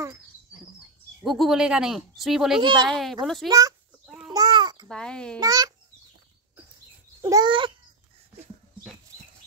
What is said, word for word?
गुग्गू बोलेगा नहीं, स्वी बोलेगी बाय। बोलो स्वी बाय।